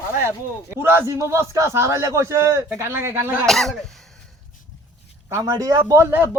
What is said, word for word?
আরে আবু পুরা জিমো বসকা সারাইলে কইছে গান লাগাই গান লাগাই গান লাগাই কামাডিয়া বলে